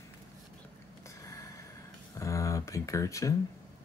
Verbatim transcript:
Uh, Pinkerton.